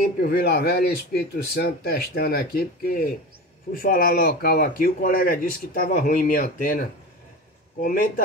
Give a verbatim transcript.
O Vila Velha e Espírito Santo testando aqui, porque fui falar local aqui, o colega disse que estava ruim minha antena. Comenta